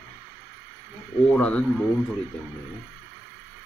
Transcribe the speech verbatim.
오라는 모음 소리 때문에